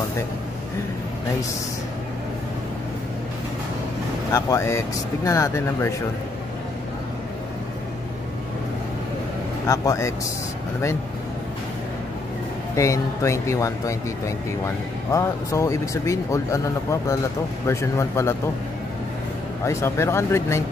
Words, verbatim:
konti. Nice. Aqua X. Tignan natin ang version. Aqua X. Ano ba yun? ten, twenty-one, twenty, twenty-one. Ah, so ibig sabihin old ano na pa pala to? Version one pala to. Ay, so pero Android nine